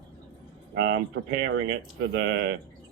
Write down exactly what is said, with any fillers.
um, preparing it for the